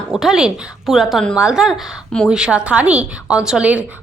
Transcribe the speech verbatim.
উঠালেন পুরাতন মালদার মহিষাথানি অঞ্চলের